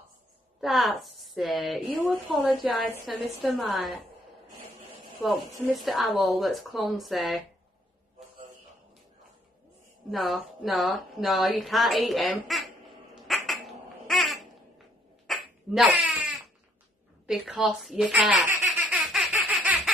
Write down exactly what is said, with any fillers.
That's it. You apologise to Mister Meyer. Well, to Mister Owl that's clumsy. No, no, no, you can't eat him. No. Because you can't.